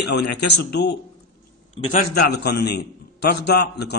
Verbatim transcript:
او انعكاس الضوء بتخضع لقانونين، تخضع لقانون